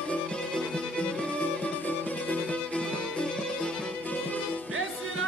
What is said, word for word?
(no speech)